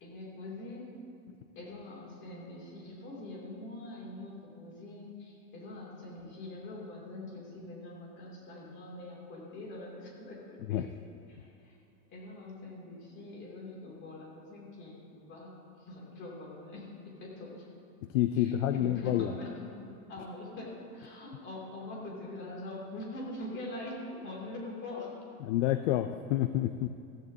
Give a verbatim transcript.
因为古晋est une ancienne ville. Je pense qu'il y a au moins une autre cousine est une ancienne ville. Il y avait un voisin qui aussi venait en vacances, la grand-mère à côté, dans la maison d'à Ouais. côté. Est une ancienne ville. Et donc, du coup, bon, la personne qui va manger au voisin, il fait tout. Qui, qui drague Et le puis, ma voisin. mère, ah bon, ouais, on, on va cotiser l'argent pour, pour qu'elle aille manger le porc. D'accord.